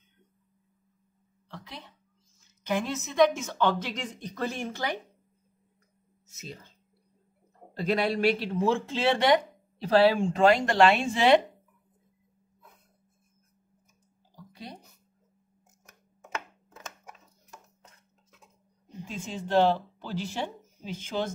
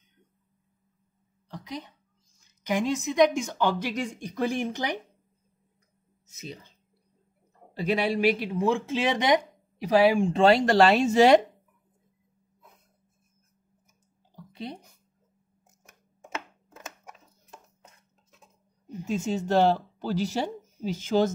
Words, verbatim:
Okay. Can you see that this object is equally inclined? See here. Again, I will make it more clear there. If I am drawing the lines there. Okay. This is the position which shows